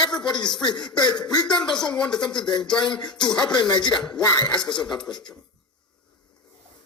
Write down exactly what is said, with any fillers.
Everybody is free. But Britain doesn't want the something they're enjoying to happen in Nigeria. Why? Ask yourself that question.